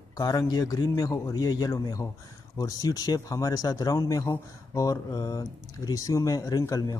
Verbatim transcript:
का रंग ये ग्रीन में हो और ये येलो में हो, और सीट शेप हमारे साथ राउंड में हो और रिस्यू में रिंकल में हो।